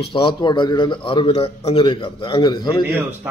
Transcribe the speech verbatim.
ਉਸਤਾਦ ਤੁਹਾਡਾ ਜਿਹੜਾ ਹਰ ਵੇਲੇ ਅੰਗਰੇ ਕਰਦਾ ਅੰਗਰੇ ਸਮਝਦੇ